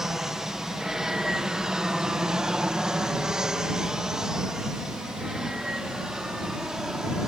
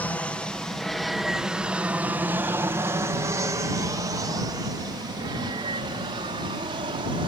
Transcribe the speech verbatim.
(no speech)